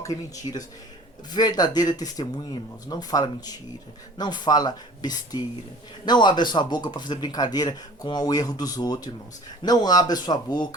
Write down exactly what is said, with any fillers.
foca em mentiras. Verdadeiro testemunho, irmãos, não fala mentira, não fala besteira, não abre a sua boca para fazer brincadeira com o erro dos outros, irmãos, não abre a sua boca